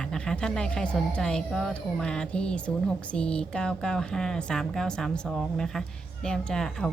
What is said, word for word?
นะคะท่านใดใครสนใจก็โทรมาที่ศูนย์ หก สี่ เก้า เก้า ห้า สาม เก้า สาม สองนะคะแดมจะเอา